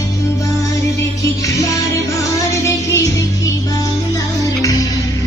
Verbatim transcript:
বারবার দেখি বারবার দেখি দেখি বাংলার